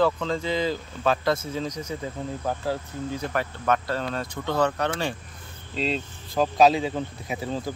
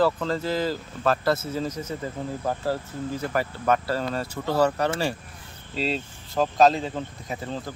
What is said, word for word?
ওখানে যে বাট্টা সিজন এসেছে, দেখুন এই বাট্টার চিংড়ি যে বাট্টা মানে ছোটো হওয়ার কারণে এই সব কালি দেখুন ক্ষেতের মতো